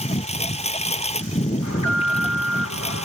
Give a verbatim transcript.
(no speech)